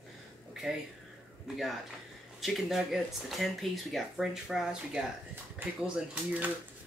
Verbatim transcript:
Okay, we got chicken nuggets, the ten piece, we got french fries, we got pickles in here,